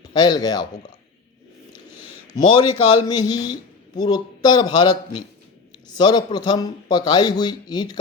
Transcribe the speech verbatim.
फैल गया होगा। मौर्य काल में ही पूर्वोत्तर भारत में सर्वप्रथम पकाई हुई ईंट